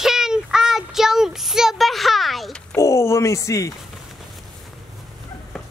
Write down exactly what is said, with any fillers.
can uh, jump super high. Oh, let me see.